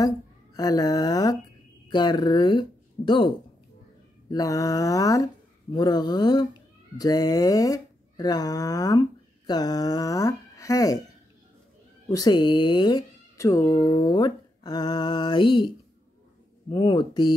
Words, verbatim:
अलग कर दो। लाल मुर्ग जय राम का है, उसे चोट आई। मोती